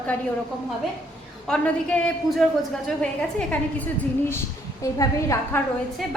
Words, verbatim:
তরকারি ওরকম হবে। অন্যদিকে পুজোর গোছগাছও হয়ে গেছে, এখানে কিছু জিনিস এইভাবেই রাখা রয়েছে।